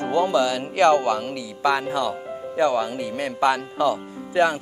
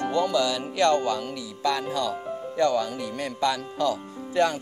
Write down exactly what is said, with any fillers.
主翁们要往里搬哈，要往里面搬哈，这样